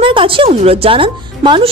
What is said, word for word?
আপনার কাছে অনুরোধ জানান মানুষ